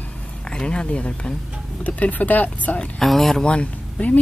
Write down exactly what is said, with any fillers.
I didn't have the other pin. The pin for that side? I only had one. What do you mean?